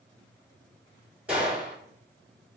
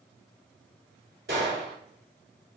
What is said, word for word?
(no speech)